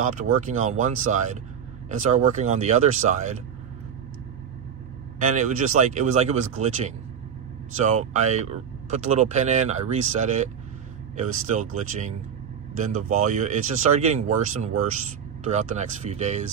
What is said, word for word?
stopped working on one side and started working on the other side. And it was just like, it was like it was glitching. So I put the little pin in, I reset it. It was still glitching. Then the volume, it just started getting worse and worse throughout the next few days.